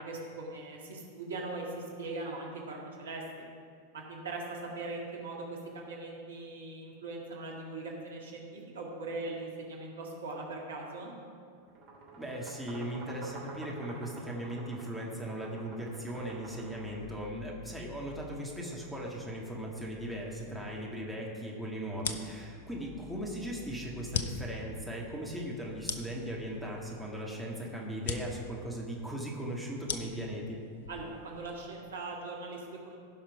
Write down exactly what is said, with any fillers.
Adesso come si studiano e si spiegano anche i farmaci celesti. Ma ti interessa sapere in che modo questi cambiamenti influenzano la divulgazione scientifica oppure l'insegnamento a scuola per caso? Beh sì, mi interessa capire come questi cambiamenti influenzano la divulgazione e l'insegnamento. Eh, Sai, ho notato che spesso a scuola ci sono informazioni diverse tra i libri vecchi e quelli nuovi. Quindi come si gestisce questa differenza e come si aiutano gli studenti a orientarsi quando la scienza cambia idea su qualcosa di così conosciuto come i pianeti? Allora, quando la scienza aggiorna le sue